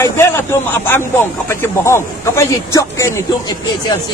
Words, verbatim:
ไอ้เด็กอะตัวอับอังบงเขาไปจะบ้องเขาไปจะจกแกในตัวเอฟเอเซลซี